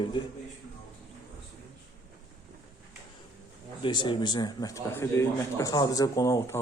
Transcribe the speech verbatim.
D S B-cin mətbəxidir. Mətbəx sadəcə qonaq otağı.